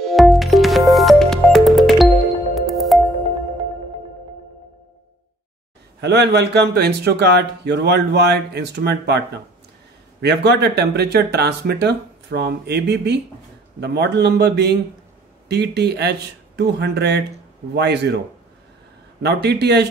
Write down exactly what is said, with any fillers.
Hello and welcome to Instrocart, your worldwide instrument partner. We have got a temperature transmitter from A B B, the model number being T T H two hundred Y zero. Now T T H